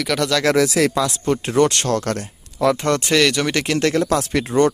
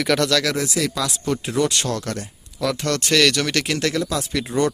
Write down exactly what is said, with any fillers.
দুই কাঠা জায়গা রয়েছে এই পাঁচ ফুট রোড সহকারে, অর্থাৎ হচ্ছে এই জমিটা কিনতে গেলে পাঁচ ফিট রোড